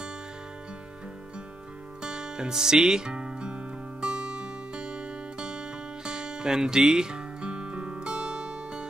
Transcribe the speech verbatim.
then C, then D,